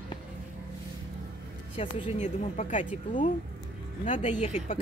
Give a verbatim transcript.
Сейчас уже нет, думаю, пока тепло, надо ехать. Пока